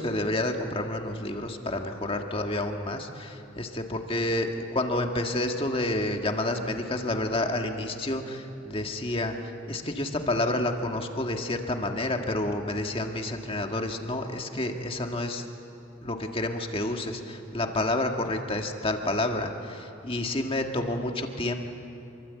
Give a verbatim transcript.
que debería de comprarme unos libros para mejorar todavía aún más, este, porque cuando empecé esto de llamadas médicas, la verdad al inicio decía, es que yo esta palabra la conozco de cierta manera, pero me decían mis entrenadores, no, es que esa no es lo que queremos que uses, la palabra correcta es tal palabra. Y sí me tomó mucho tiempo